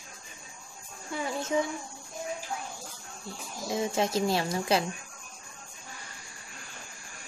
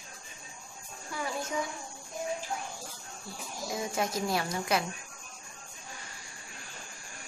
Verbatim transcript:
น่ารักนี่ขึ้นเออจะกินแหนมน้ำกัน